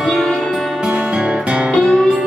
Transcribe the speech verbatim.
(no speech)